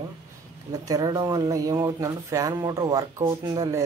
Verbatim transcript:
ఇలా తిరగడం వల్ల ఏమవుతుందంటే ఫ్యాన్ మోటార్ వర్క్ అవుతుందా లేదా